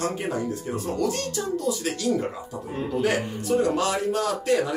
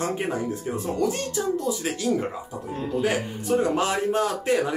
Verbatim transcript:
関係ないんですけど、そのおじいちゃん同士で因果があったということで、それが回り回って何